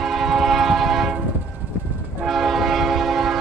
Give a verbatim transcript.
(no speech)